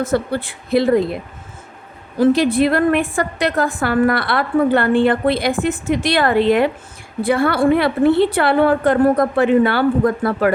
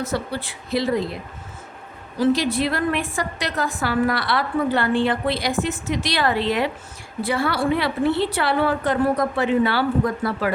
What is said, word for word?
सब कुछ हिल रही है, उनके जीवन में सत्य का सामना, आत्मग्लानि या कोई ऐसी स्थिति आ रही है जहां उन्हें अपनी ही चालों और कर्मों का परिणाम भुगतना पड़